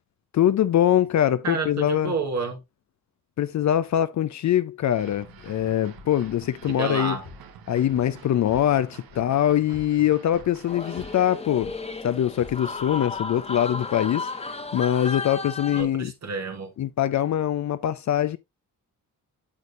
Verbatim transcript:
Tudo bom, cara? Pô, Cara, tô de precisava, boa. precisava falar contigo, cara. É, pô, eu sei que tu Diga mora aí, lá. aí mais pro norte e tal, e eu tava pensando em visitar, pô. Sabe, eu sou aqui do sul, né? Sou do outro lado do país, mas eu tava pensando Do outro em, extremo. em pagar uma, uma passagem